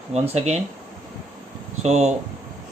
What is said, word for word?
once again. So